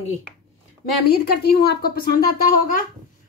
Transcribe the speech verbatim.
मैं उम्मीद करती हूँ आपको पसंद आता होगा।